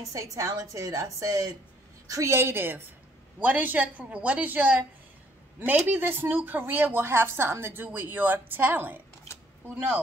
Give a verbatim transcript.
say talented. I said creative. What is your, what is your, maybe this new career will have something to do with your talent. Who knows?